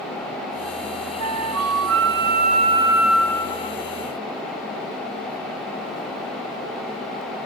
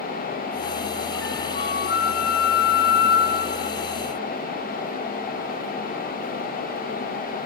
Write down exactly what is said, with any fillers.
(no speech)